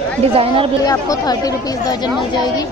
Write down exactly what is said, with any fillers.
Designer भी आपको thirty rupees दर्जन मिल जाएगी।